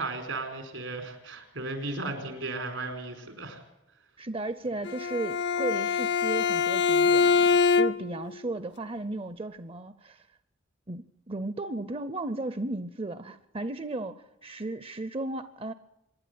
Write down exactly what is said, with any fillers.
查一下那些人民币上景点，还蛮有意思的。是的，而且就是桂林市区有很多景点，就是比阳朔的话，它的那种叫什么，嗯，溶洞，我不知道忘了叫什么名字了，反正就是那种时时钟啊，呃。